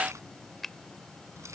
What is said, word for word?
(no speech)